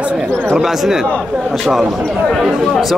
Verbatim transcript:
سنين أربع سنين ما شاء الله.